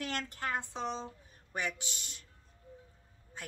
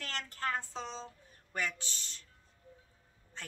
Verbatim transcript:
sandcastle, which I